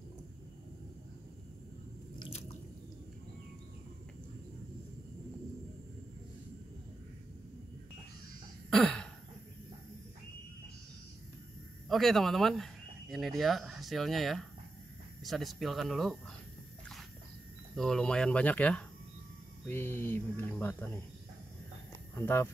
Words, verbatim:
Oke teman-teman, ini dia hasilnya ya. Bisa di-spillkan dulu. Tuh lumayan banyak ya. Wih, mobil limbatan nih. Mantap.